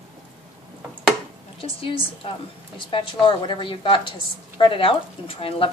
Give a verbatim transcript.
Just use um, your spatula or whatever you've got to spread it out and try and level